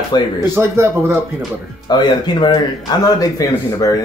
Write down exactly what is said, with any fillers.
flavors. It's like that, but without peanut butter. Oh yeah, the peanut butter. I'm not a big fan of peanut butter.